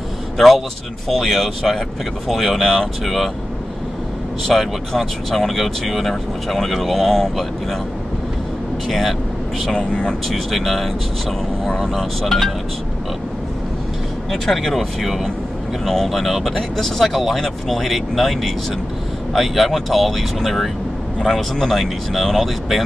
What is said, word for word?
They're all listed in Folio, so I have to pick up the Folio now to uh, decide what concerts I want to go to and everything, which I want to go to them all, but, you know, can't. Some of them are on Tuesday nights, and some of them are on uh, Sunday nights, but I'm going to try to go to a few of them. I'm getting old, I know, but hey, this is like a lineup from the late nineties, and I, I went to all these when they were, when I was in the nineties, you know, and all these bands